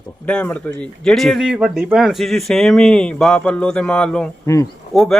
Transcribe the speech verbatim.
Diamond ਤੋਂ ਜੀ। ਜਿਹੜੀ ਇਹਦੀ ਵੱਡੀ ਭੈਣ ਸੀ ਜੀ ਸੇਮ ਹੀ ਬਾਪ ਵੱਲੋਂ ਤੇ ਮਾਂ ਵੱਲੋਂ ਉਹ